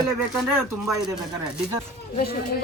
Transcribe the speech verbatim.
ಬೇಕಂದ್ರೆ ತುಂಬಾ ಇದೆ ಬೇಕಾದ್ರೆ ಡಿಸೈನ್